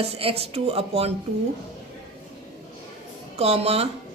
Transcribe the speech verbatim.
plus x two upon two comma